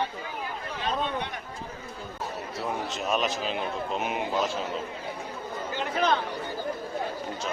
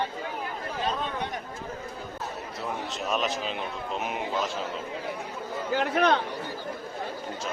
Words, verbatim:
చాలా ಚೆನ್ನಾಗಿ ನೋಡ್ರಿ, ಕೊಂಬ್ ಭಾಳ ಚೆನ್ನಾಗಿ ನೋಡ್ರಿ.